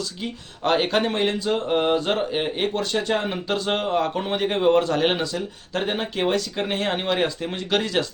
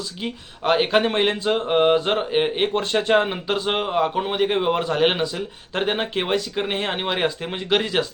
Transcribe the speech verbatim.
की एखाद्या महिलेचं जर एक वर्षाच्या नंतरचं अकाउंटमध्ये काही व्यवहार झालेला नसेल तर त्यांना केवायसी करणे हे अनिवार्य असते, म्हणजे गरजेचे असते.